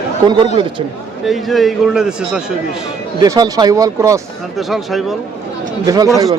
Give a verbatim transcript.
কোন গরুগুলো দিচ্ছেন? এই যে এই গরুটা দিচ্ছে চারশো বিশ। দেশাল শাহিওয়াল ক্রস। দেশাল শাহিওয়াল। দেশাল শাহিওয়াল